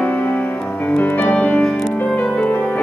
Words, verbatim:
(no speech)